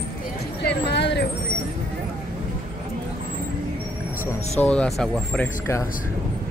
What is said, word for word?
Ser madre. Son sodas, aguas frescas.